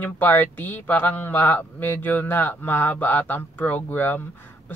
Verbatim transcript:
yung party, parang ma medyo na mahaba at ang program.